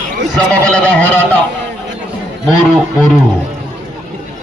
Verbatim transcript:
ಸಮಬಲದ ಹೋರಾಟ ಮೂರು ಮೂರು.